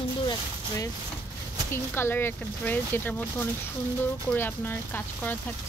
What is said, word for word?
সুন্দর একটা dress, pink কালারের একটা ড্রেস যেটার মধ্যে অনেক সুন্দর করে আপনার কাজ করা থাকছে।